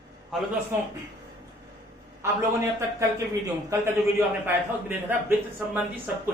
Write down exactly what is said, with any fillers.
hello दोस्तों, आप लोगों ने अब तक कल के वीडियो कल का जो वीडियो आपने पाया था उसमें देखा था वित्त संबंधी सब कुछ